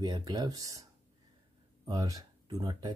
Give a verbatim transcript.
wear gloves or do not touch